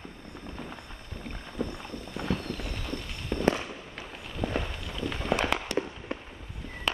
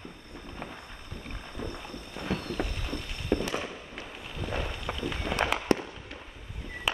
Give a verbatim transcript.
(no speech)